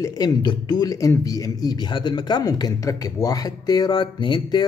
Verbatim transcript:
ام دوت تو ال ان في ام اي بهذا المكان ممكن تركب واحد تيرا اثنين تيرا